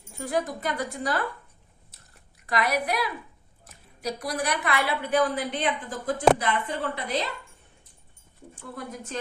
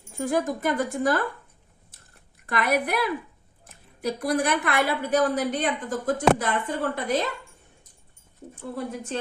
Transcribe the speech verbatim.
చూసా తుక్కు ఎంత వచ్చిందో. కాయ అయితే ఎక్కువ ఉంది కానీ కాయలో అప్పుడు ఇదే ఉందండి. ఎంత దుక్కు వచ్చింది దాసరిగా ఉంటుంది. కొంచెం